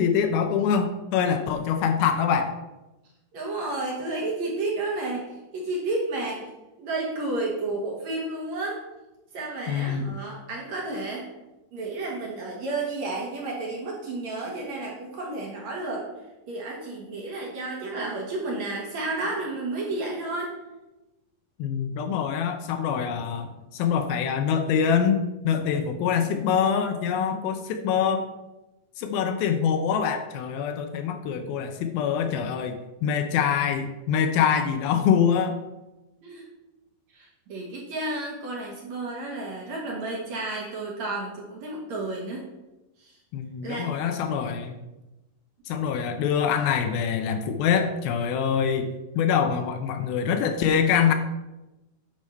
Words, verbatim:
chi tiết đó cũng hơi là tội cho fan thật đó bạn. Đúng rồi, tôi thấy cái chi tiết đó là cái chi tiết mà gây cười của bộ phim luôn á. Sao mà ừ. họ anh có thể nghĩ là mình ở dơ như vậy, nhưng mà tại vì mất trí nhớ cho nên là cũng không thể nói được. Thì anh chỉ nghĩ là do chắc là hồi trước mình là sao đó thì mình mới như vậy thôi. Ừ, đúng rồi á, xong rồi uh, xong rồi phải uh, nợ tiền, nợ tiền của cô là shipper, do cô shipper shipper đóng tiền hộ á bạn. Trời ơi tôi thấy mắc cười cô là shipper á, trời ơi mê trai mê trai gì đâu á. Thì cái chứ cô là shipper đó là rất là mê trai, tôi còn tôi cũng thấy mắc cười nữa. Ừ, đúng là... rồi á, xong rồi xong rồi đưa anh này về làm phụ bếp. Trời ơi mới đầu mà mọi mọi người rất là chê cái anh này,